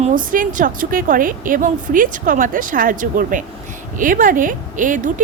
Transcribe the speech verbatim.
মসৃণ চকচকে করে এবং ফ্রিজ কমাতে সাহায্য করবে। এবারে এই দুটি